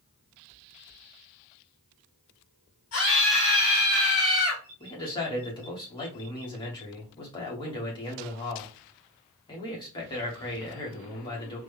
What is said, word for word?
We had decided that the most likely means of entry was by a window at the end of the hall, and we expected our prey to enter the room by the door.